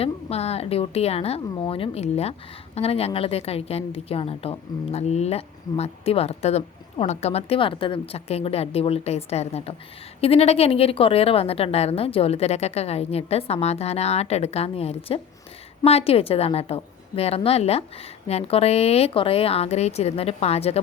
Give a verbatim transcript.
ഡ്യൂട്ടിയാണ്, മോനും ഇല്ല. അങ്ങനെ ഞങ്ങളിത് കഴിക്കാനിരിക്കുകയാണ് കേട്ടോ. നല്ല മത്തി വറുത്തതും ഉണക്കമത്തി വറുത്തതും ചക്കയും കൂടി അടിപൊളി ടേസ്റ്റ് ആയിരുന്നു കേട്ടോ. ഇതിനിടയ്ക്ക് എനിക്കൊരു കൊറിയർ വന്നിട്ടുണ്ടായിരുന്നു. ജോലി തിരക്കൊക്കെ കഴിഞ്ഞിട്ട് സമാധാനമായിട്ട് എടുക്കാമെന്ന് വിചാരിച്ച് മാറ്റി വെച്ചതാണ് കേട്ടോ. വേറൊന്നുമല്ല, ഞാൻ കുറേ കുറേ ആഗ്രഹിച്ചിരുന്നൊരു പാചക